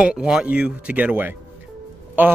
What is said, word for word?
don't want you to get away.